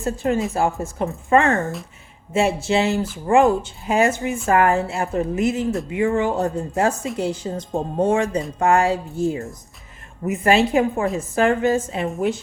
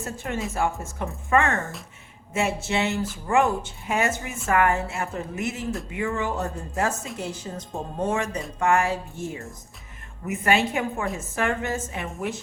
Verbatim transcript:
Attorney's Office confirmed that James Roach has resigned after leading the Bureau of Investigations for more than five years. We thank him for his service and wish